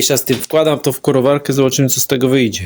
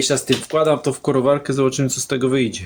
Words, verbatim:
Ja z tym wkładam to w korowarkę, zobaczymy co z tego wyjdzie.